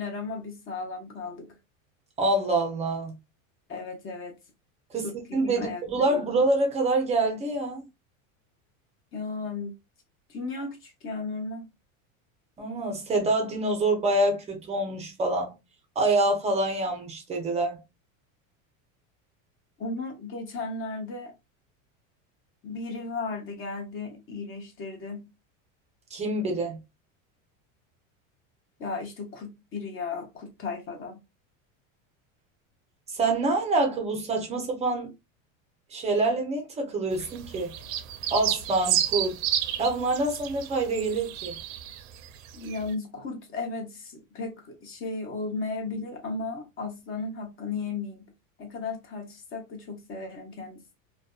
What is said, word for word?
Ama biz sağlam kaldık. Allah Allah. Evet evet. Kız Çok sizin kötü dedikodular ayaklarım. buralara kadar geldi ya. Ya dünya küçük ya, normal. Ama Seda dinozor baya kötü olmuş falan. Ayağı falan yanmış dediler. Onu geçenlerde biri vardı, geldi iyileştirdi. Kim biri? Ya işte kurt biri ya, kurt tayfadan. Sen ne alaka bu saçma sapan şeylerle niye takılıyorsun ki? Aslan, kurt. Ya bunlardan sana ne fayda gelir ki? Yalnız kurt evet pek şey olmayabilir ama aslanın hakkını yemeyeyim. Ne kadar tartışsak da çok severim kendisini.